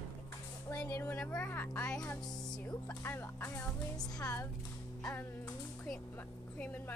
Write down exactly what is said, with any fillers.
Landon, whenever I have soup, I'm, I always have um, cream, cream and